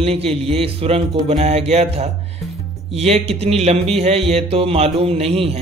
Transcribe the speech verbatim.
के लिए सुरंग को बनाया गया था। यह कितनी लंबी है ये तो मालूम नहीं है।